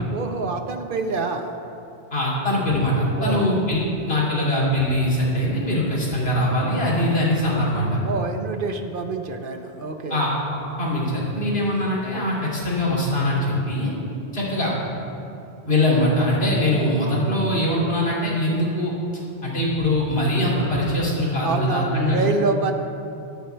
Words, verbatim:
ఓహో! అతని పెళ్ళా? ఆ! తన పెళ్లి మాట. తను పెళ్లి నాకిలాగా పెళ్లి సెట్ అయింది. మీరు ఖచ్చితంగా రావాలి అది ఇది అనేసి అన్నారన్నమాట. ఓహ్! ఇన్విటేషన్ పంపించాడాయన. ఓకే. ఆ! పంపించారు. నేనేమన్నానంటే ఆ! ఖచ్చితంగా వస్తానని చెప్పి చక్కగా వెళ్ళానమాట. అంటే నేను మొదట్లో ఏమనుకున్నానంటే ఎందుకు అంటే ఇప్పుడు మరీ అంత పరిచయస్తులు కాదు కదా! అవునవును. అన్నట్టు ట్రైన్‌లో పని